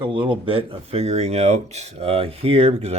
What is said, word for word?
a little bit of figuring out uh, here, because I